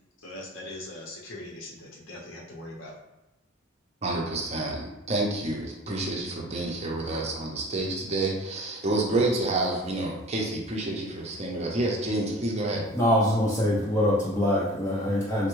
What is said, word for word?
So that's that is a security issue that you definitely have to worry about. one hundred percent. Thank you. Appreciate you for being here with us on the stage today. It was great to have, you know, Casey, appreciate you for staying with us. Yes, James, please go ahead. No, I was just going to say what up to Black. I, I